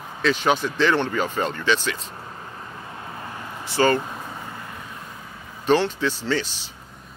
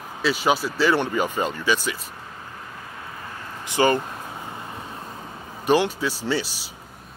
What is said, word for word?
It's just that they don't want to be of value. That's it. So don't dismiss